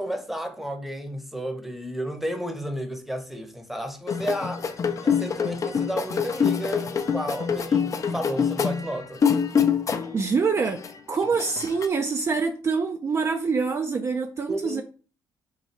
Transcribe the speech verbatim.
conversar com alguém sobre. Eu não tenho muitos amigos que assistem, sabe? Acho que você é a... recentemente tem sido a única amiga com qual me falou sobre White Lotus. Jura? Como assim? Essa série é tão maravilhosa, ganhou tantos.